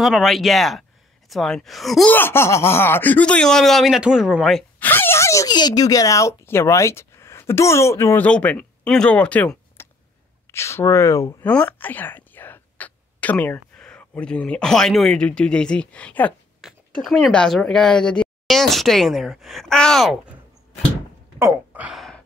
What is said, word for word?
Am I right? Yeah. It's fine. You think you let me let me in that toilet room, right? How, how do you get, you get out? Yeah, right? The door, the door was open. And your door was too. True. You know what? I got an idea. Come here. What are you doing to me? Oh, I knew what you were doing, do, Daisy. Yeah. Come here, Bowser. I got an idea. And stay in there. Ow! Oh.